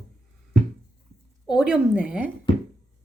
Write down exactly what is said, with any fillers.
어렵네.